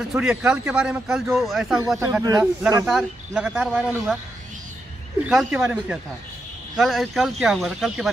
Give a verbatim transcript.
छोड़िए कल के बारे में, कल जो ऐसा हुआ था घटना लगातार लगातार वायरल हुआ, कल के बारे में क्या था? कल कल क्या हुआ था? कल के बारे